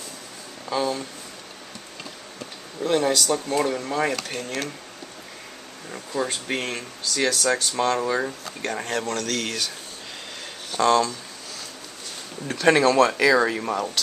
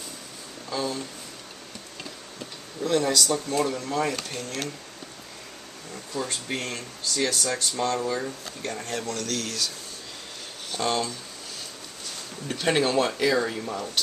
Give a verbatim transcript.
Um, really nice locomotive in my opinion. And of course, being C S X modeler, you gotta have one of these. Um, depending on what era you model